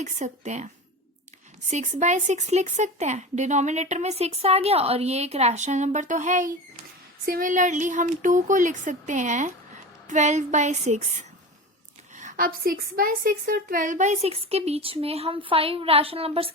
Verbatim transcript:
लिख सकते हैं, सिक्स बाय सिक्स लिख सकते हैं, डिनोमिनेटर में सिक्स आ गया और ये एक रैशनल नंबर तो है ही। सिमिलरली हम टू को लिख सकते हैं ट्वेल्व बाय सिक्स। अब सिक्स बाय सिक्स और ट्वेल्व बाय सिक्स के बीच में हम फाइव रैशनल नंबर्स